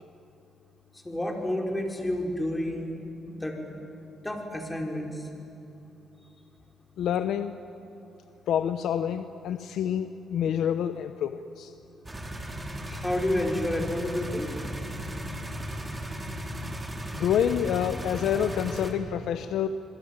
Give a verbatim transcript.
So, what motivates you during the tough assignments? Learning, problem solving, and seeing measurable improvements. How do you ensure accountability? Growing uh, as a you know, consulting professional